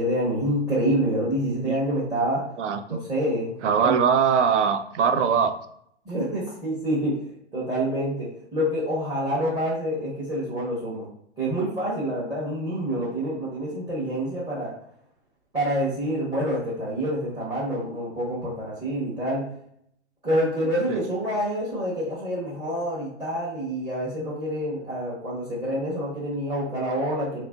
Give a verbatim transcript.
Es increíble, a los diecisiete años me estaba, Ah, no sé, Cabal va, va robado. sí, sí, totalmente. Lo que ojalá no pase es que se le suban los humos, que es muy fácil, la verdad, es un niño, no tiene, no tiene esa inteligencia para, para decir, bueno, este está bien, este está mal, no, no puedo comportar así y tal. Que, que no se le Sí. suba eso de que yo soy el mejor y tal, y a veces no quieren, ah, cuando se creen eso, no quieren ni ir a buscar la bola, que